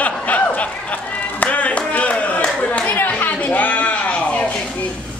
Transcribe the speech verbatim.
Very good. We don't have any. Wow.